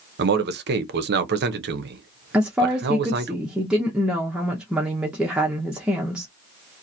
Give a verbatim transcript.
A mode of escape was now presented to me. As far but as he could see, he didn't know how much money Mitya had in his hands.